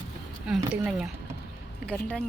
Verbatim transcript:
Hmm, tingnan nyo. Ganda niya.